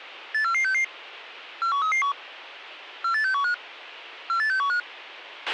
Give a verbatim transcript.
(no speech)